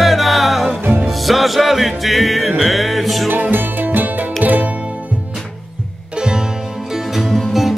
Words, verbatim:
Zažaliti neću.